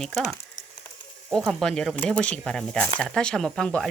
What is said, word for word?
그러니까 꼭 한번 여러분들 해보시기 바랍니다. 자, 다시 한번 방법